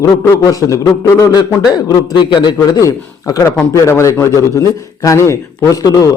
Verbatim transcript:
Group టూకి వస్తుంది. Group టూలో లేకుంటే గ్రూప్ త్రీకి అనేటువంటిది అక్కడ పంపించడం అనేటువంటి జరుగుతుంది. కానీ పోస్టులు